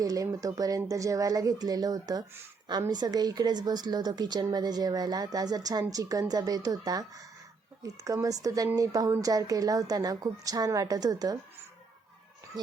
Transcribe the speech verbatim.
गेले. मग तोपर्यंत जेवायला घेतलेलं होतं. आम्ही सगळे इकडेच बसलो होतो किचनमध्ये जेवायला. तर असा छान चिकनचा बेत होता. इतकं मस्त त्यांनी पाहुणचार केला होता ना, खूप छान वाटत होतं.